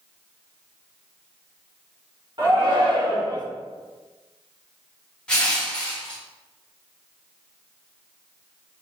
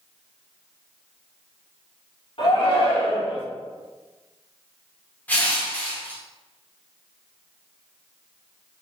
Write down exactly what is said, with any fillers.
(no speech)